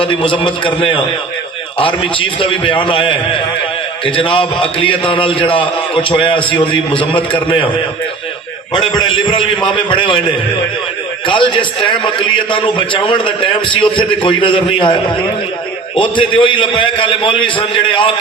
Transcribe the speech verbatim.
ਦੀ ਮੁਜ਼ੰਮਤ ਕਰਨੇ ਆ। Army chief ਦਾ ਵੀ ਬਿਆਨ ਆਇਆ ਹੈ कि जनाब अकलीयतां नाल जिहड़ा कुछ होया असीं उहदी मुजम्मत करने आ। बड़े बड़े लिबरल भी मामे बने हुए ने। कल जिस टाइम अकलीयतां नूं बचाउण दा टाइम सी उत्थे ते कोई नजर नहीं आया। उत्थे ते ओही लबैक वाले मौलवी सन जिहड़े आ